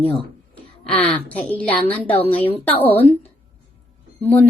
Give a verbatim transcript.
nyo. Ah, kailangan daw ngayong taon mo